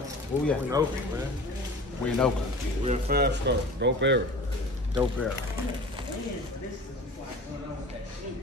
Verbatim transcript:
Oh yeah. We in Oakland, man. We in Oakland. We're at Five Star. Dope era. Dope era.